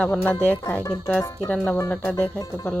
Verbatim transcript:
রান্নাবান্না দেখায়, কিন্তু আজকে রান্নাবান্নাটা দেখাইতে পারলাম